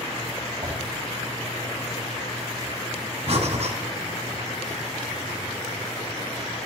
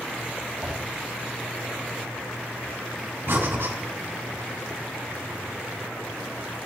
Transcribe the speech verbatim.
(no speech)